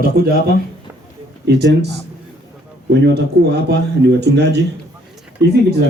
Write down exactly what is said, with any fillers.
Watakuja hapa agents wenye watakuwa hapa ni wachungaji. Hizi vitu